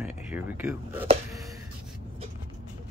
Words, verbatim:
All right, here we go.